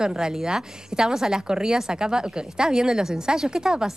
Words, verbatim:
en realidad. Estábamos a las corridas acá. ¿Estabas viendo los ensayos? ¿Qué estaba pasando?